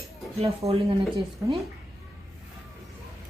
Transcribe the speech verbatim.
ఇలా ఫోల్డింగ్ అనేది చేసుకొని